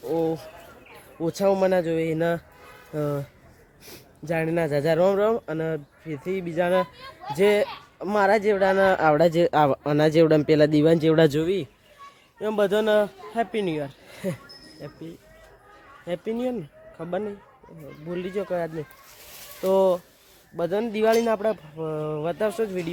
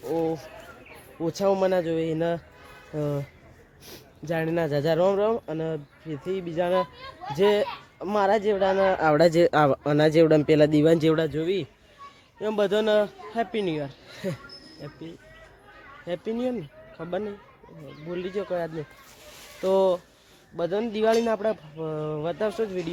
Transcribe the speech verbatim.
ઓછામાં ના જોઈએ એના જાણીના જાજા રોમ રોમ અને ફેરથી બીજાના જે મારા જેવડાના આવડા જે આના જેવડા પેલા દીવાન જેવડા જોવી એમ બધાને happy new year. Happy happy new year ને ખબર નહીં, ભૂલી જો કયા જ નહીં. તો બધાને દિવાળીને આપણે બતાવશો જ વિડીયો.